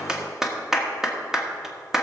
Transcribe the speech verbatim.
(no speech)